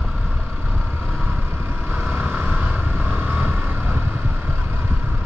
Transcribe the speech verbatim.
(no speech)